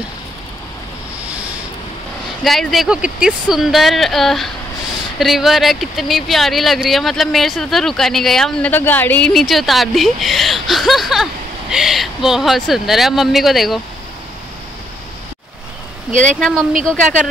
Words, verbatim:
Guys देखो कितनी सुंदर रिवर है, कितनी प्यारी लग रही है। मतलब मेरे से तो रुका नहीं गया, हमने तो गाड़ी ही नीचे उतार दी। बहुत सुंदर है। मम्मी को देखो, ये देखना मम्मी को क्या कर रही है।